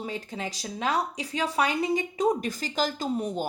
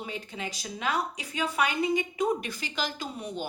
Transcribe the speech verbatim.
soulmate connection. Now, if you're finding it too difficult to move